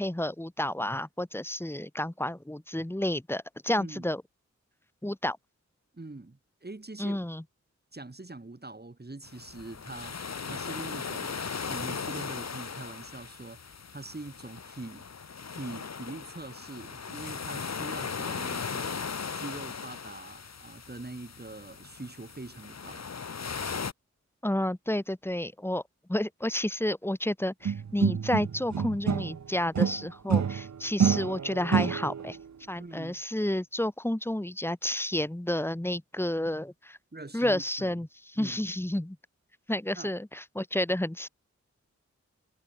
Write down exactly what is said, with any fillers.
配合舞蹈啊，或者是钢管舞之类的这样子的舞蹈。嗯，哎、嗯，这些讲是讲舞蹈哦，可是其实它它是另一种，我们之前有跟你开玩笑说，它是一种体体体力测试，因为它需要肌肉发达啊的那一个需求非常的高。嗯，对对对，我我我其实我觉得你在做空中瑜伽的时候，其实我觉得还好诶，反而是做空中瑜伽前的那个热身，嗯、那个是我觉得很